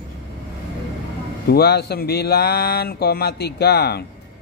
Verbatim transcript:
dua puluh sembilan koma tiga.